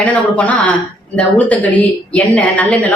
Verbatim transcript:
என்னென்ன கொடுப்போம்னா இந்த உளுத்தங்களி, எண்ணெய், நல்லெண்ணெய்